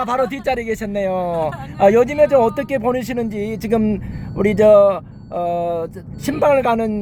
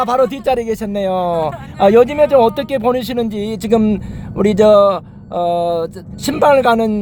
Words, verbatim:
바로 뒷자리에 계셨네요. 아, 요즘에 좀 어떻게 보내시는지 지금 우리 저 어, 신방을 가는